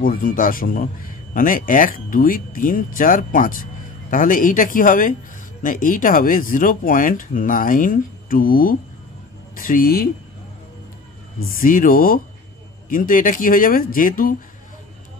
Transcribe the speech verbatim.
পর্যন্ত আসন্ন, মানে এক দুই তিন চার পাঁচ। তাহলে এইটা কি হবে না, এইটা হবে zero point nine two three zero, কিন্তু এটা কি হয়ে যাবে, যেহেতু